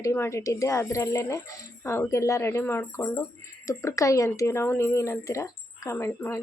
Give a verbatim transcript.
Ready ಮಾಡಿಟ್ಟಿದ್ದೆ. ಅದರಲ್ಲೇ ಅವಕ್ಕೆಲ್ಲ ready ಮಾಡಿಕೊಂಡು ತುಪ್ಪರಕಾಯಿ ಅಂತೀವಿ ನಾವು, ನೀವೇನಂತೀರ ಕಾಮೆಂಟ್ ಮಾಡಿ.